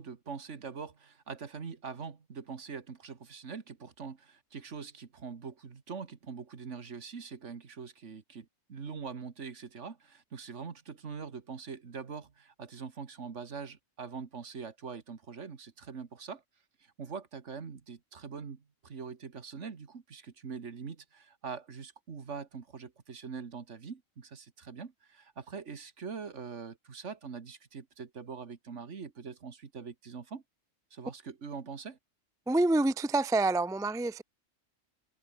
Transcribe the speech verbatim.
de penser d'abord à ta famille avant de penser à ton projet professionnel, qui est pourtant quelque chose qui prend beaucoup de temps, qui te prend beaucoup d'énergie aussi. C'est quand même quelque chose qui est qui est long à monter et cetera. Donc c'est vraiment tout à ton honneur de penser d'abord à tes enfants qui sont en bas âge avant de penser à toi et ton projet, donc c'est très bien pour ça. On voit que tu as quand même des très bonnes priorités personnelles du coup, puisque tu mets les limites à jusqu'où va ton projet professionnel dans ta vie, donc ça c'est très bien. Après, est-ce que, heu, tout ça, tu en as discuté peut-être d'abord avec ton mari et peut-être ensuite avec tes enfants? Savoir ce qu'eux en pensaient? Oui, oui, oui, tout à fait. Alors mon mari